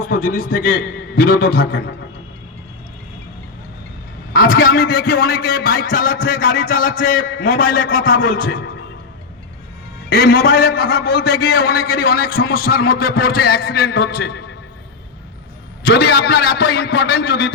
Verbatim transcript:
সমস্ত জিনিস থেকে বিরত থাকেন। আজকে আমি দেখি অনেকে বাইক চালাচ্ছে, গাড়ি চালাচ্ছে, মোবাইলে কথা বলছে। এই মোবাইলে কথা বলতে গিয়ে অনেকেরই অনেক সমস্যার মধ্যে পড়ছে, অ্যাক্সিডেন্ট হচ্ছে। যদি আপনার এত ইম্পর্টেন্ট যদি